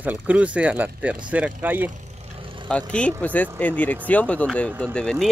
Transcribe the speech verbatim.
Al cruce, a la tercera calle. Aquí pues es en dirección pues donde, donde venía.